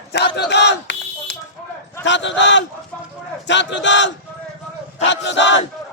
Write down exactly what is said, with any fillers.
ছাত্রদল ছাত্রদল ছাত্রদল ছাত্রদল